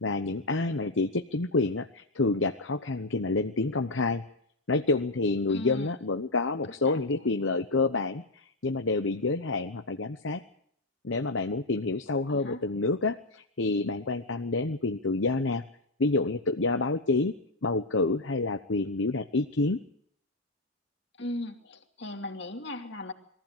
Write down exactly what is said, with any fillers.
Và những ai mà chỉ trích chính quyền á, thường gặp khó khăn khi mà lên tiếng công khai. Nói chung thì người dân Ừm, á, vẫn có một số những cái quyền lợi cơ bản, nhưng mà đều bị giới hạn hoặc là giám sát. Nếu mà bạn muốn tìm hiểu sâu à hơn về há. từng nước á, thì bạn quan tâm đến quyền tự do nào? Ví dụ như tự do báo chí, bầu cử hay là quyền biểu đạt ý kiến? Ừm, thì mình nghĩ nha là mình